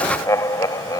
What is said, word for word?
(no speech)